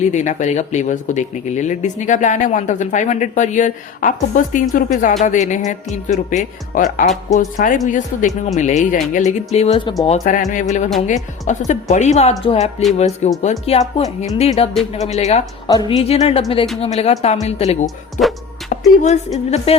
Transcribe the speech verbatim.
देना पड़ेगा प्लेवर्स को देखने के लिए। डिज्नी का प्लान है one thousand five hundred per year, आपको बस तीन सौ रुपए ज्यादा देने हैं, तीन सौ रुपए, और आपको सारे फीचर्स तो देखने को मिले ही जाएंगे। लेकिन प्लेवर्स में बहुत सारे एनिमे अवेलेबल होंगे, और सबसे बड़ी बात जो है प्लेवर्स के ऊपर कि आपको हिंदी डब देखने को मिलेगा और रीजनल डब में देखने को मिलेगा तमिल तेलुगु। तो प्लेवर्स इज द बेस्ट।